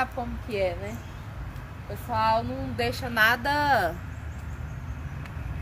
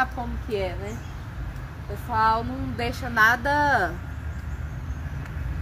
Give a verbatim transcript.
Como que é, né? O pessoal não deixa nada